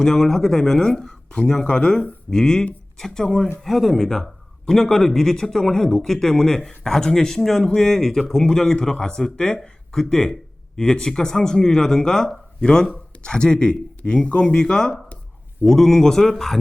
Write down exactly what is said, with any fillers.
분양을 하게 되면은 분양가를 미리 책정을 해야 됩니다. 분양가를 미리 책정을 해 놓기 때문에 나중에 십 년 후에 이제 본분양이 들어갔을 때 그때 이제 집가 상승률이라든가 이런 자재비, 인건비가 오르는 것을 반